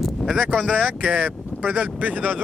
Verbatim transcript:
Ed ecco Andrea che prende il pesce dalla